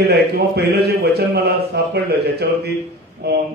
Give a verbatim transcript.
किंवा पहिलं जे वचन मला सापडलं ज्याच्यावरती